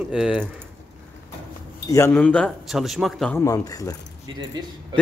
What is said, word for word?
e, yanında çalışmak daha mantıklı. Birebir.